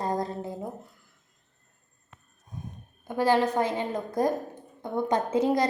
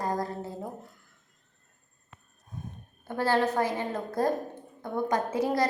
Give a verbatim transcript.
Flavour ഉണ്ടായിരുന്നു. അപ്പോൾ ഇതാണ് ഫൈനൽ ലുക്ക്. അപ്പോൾ പത്തിരിയും കറി